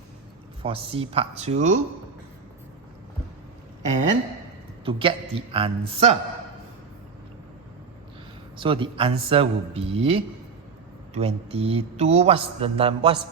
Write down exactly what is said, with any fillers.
for C part two. And to get the answer. So the answer will be twenty-two. What's the number? What's